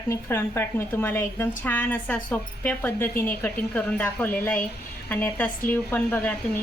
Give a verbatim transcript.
आणि front part मी तुम्हाला एकदम छान असा सोप्या पद्धतीने कटिंग करून दाखवलेला आहे. आणि आता स्लीव पण बघा तुम्ही